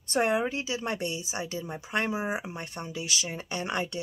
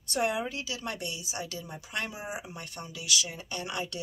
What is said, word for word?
So I already did my base, I did my primer, my foundation, and I did